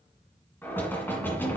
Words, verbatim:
(no speech)